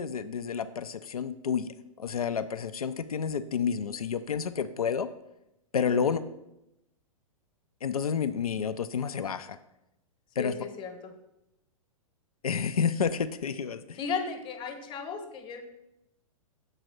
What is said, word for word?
desde, desde la percepción tuya, o sea, la percepción que tienes de ti mismo. Si yo pienso que puedo, pero luego no, entonces mi, mi autoestima se baja. Pero Sí, es, sí es cierto. es lo que te digo. Fíjate que hay chavos que yo